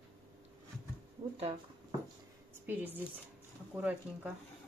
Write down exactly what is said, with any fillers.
Вот так. Теперь здесь аккуратненько